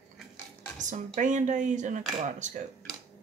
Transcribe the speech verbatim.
some band-aids, and a kaleidoscope.